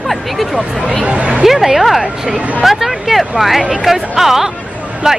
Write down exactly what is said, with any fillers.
Quite bigger drops, I think. Yeah, they are actually. But I don't get right. It goes up like